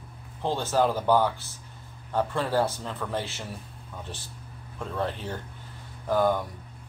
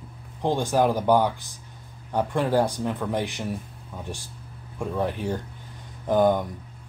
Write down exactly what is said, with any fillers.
pull this out of the box, I printed out some information. I'll just put it right here. Um,